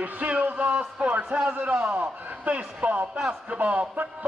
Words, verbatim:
Shields All Sports has it all. Baseball, basketball, football.